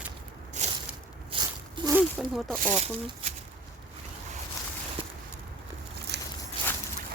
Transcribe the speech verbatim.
เป็นหัวตะออกนี่